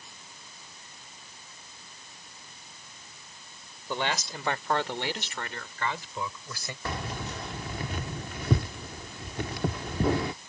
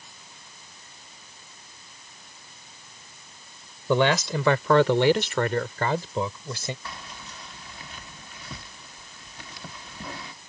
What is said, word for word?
The last and by far the latest writer of God's book was Saint